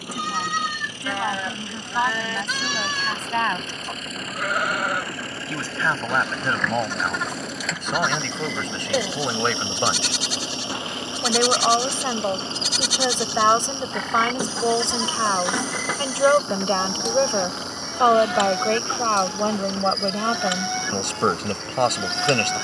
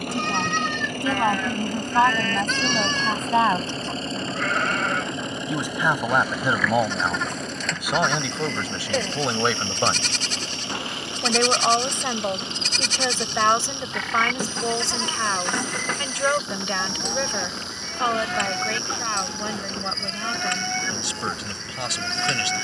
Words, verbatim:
Dilla being her father, Massilo passed out. He was half a lap ahead of them all now. Saw Andy Clover's machines pulling away from the bunch. When they were all assembled, he chose a thousand of the finest bulls and cows and drove them down to the river, followed by a great crowd wondering what would happen. Little spurts and if possible finish the